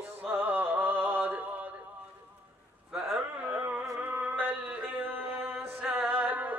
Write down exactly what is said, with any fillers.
الصاد فأما الإنسان